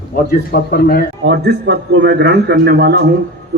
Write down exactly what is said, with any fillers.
और जिस पद पर मैं और जिस पद को मैं ग्रहण करने वाला हूँ